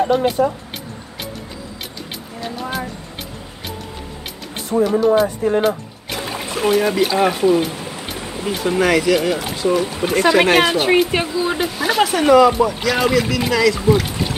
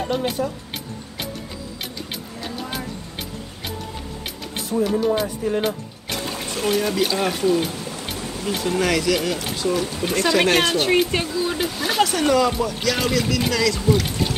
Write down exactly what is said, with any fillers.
Don't you, sir? Yeah, noir. Swear me noir still, you know. So you be awful. You be so nice, yeah, yeah. So, but extra so nice. So I can treat you good. I never say no, but you always been nice, but